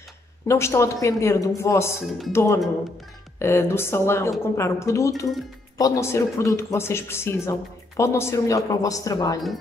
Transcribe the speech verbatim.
Não estão a depender do vosso dono uh, do salão ele comprar o produto. Pode não ser o produto que vocês precisam, pode não ser o melhor para o vosso trabalho,